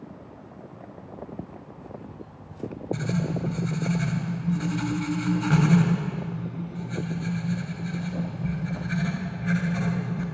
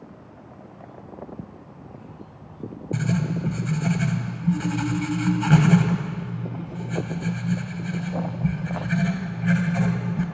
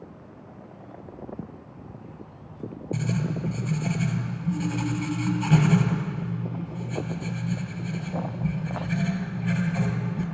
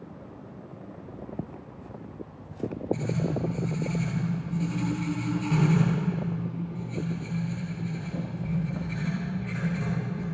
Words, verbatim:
(no speech)